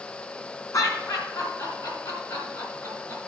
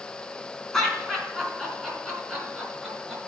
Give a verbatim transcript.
(no speech)